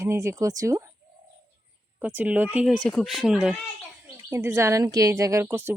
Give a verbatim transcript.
এখানে যে কচু কচুর লতি হয়েছে খুব সুন্দর, কিন্তু জানেন কি এই জায়গার কচু